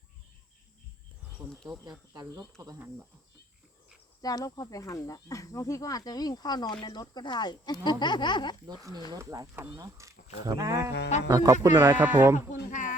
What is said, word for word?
ฝนตกแล้วกันลบเข้าไปหันบ่จะลบเข้าไปหันละบางทีก็อาจจะวิ่งเข้านอนในรถก็ได้รถมีรถหลายคันเนาะขอบคุณอะไรครับผมขอบคุณค่ะ